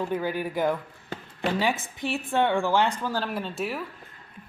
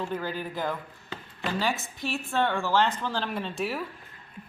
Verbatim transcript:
We'll be ready to go. The next pizza, or the last one that I'm gonna do,